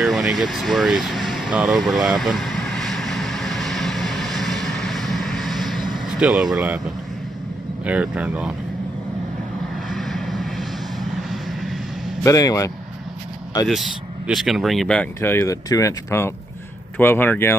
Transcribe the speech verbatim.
Here when he gets where he's not overlapping. Still overlapping. There, it turned on. But anyway, I just just going to bring you back and tell you that two inch pump, twelve hundred gallon.